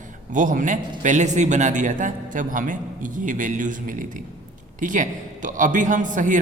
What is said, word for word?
वो हमने पहले से ही बना दिया था जब हमें ये वैल्यूज़ मिली थी। ठीक है, तो अभी हम सही